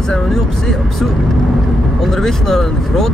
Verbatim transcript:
zijn we nu op, zee, op zoek onderweg naar een groot